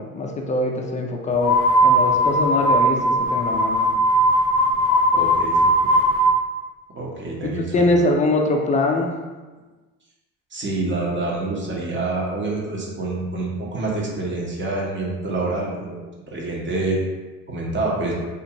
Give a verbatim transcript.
Más que todo ahorita estoy enfocado en las cosas más realistas que tengo en la mano. Ok. Ok, ¿Y tú tienes algún otro plan? Sí, la verdad me gustaría, obviamente pues con, con un poco más de experiencia en mi ámbito laboral, como reciente comentaba, pues